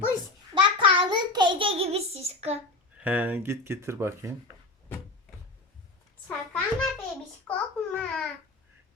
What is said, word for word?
Uş, ben Kaan'ın teyze gibi şişko. He, git getir bakayım. Sakın da bebişko okuma.